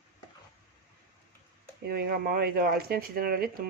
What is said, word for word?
ಇದು ಈಗ ಮ ಇದು ಹಲಸಿನ ಸೀಸನಲ್ಲಿ ತುಂಬ